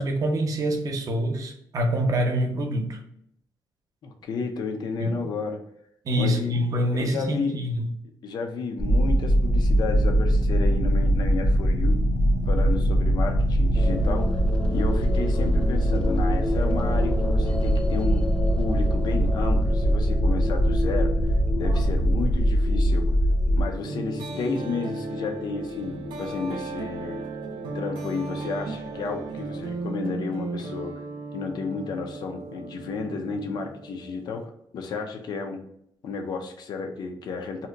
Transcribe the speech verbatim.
saber convencer as pessoas a comprarem o meu produto. Ok, tô entendendo agora. Isso, Olha, e foi eu nesse já vi, sentido. já vi muitas publicidades aparecer aí no meu- na minha For You, falando sobre marketing digital, e eu fiquei sempre pensando, na essa é uma área que você tem que ter um público bem amplo. Se você começar do zero, deve ser muito difícil. Mas você, nesses três meses que já tem, assim, fazendo esse trampo aí, você acha que é algo que você recomendaria a uma pessoa que não tem muita noção eh, de vendas nem de marketing digital? Você acha que é um, um negócio que será que, que é rentável?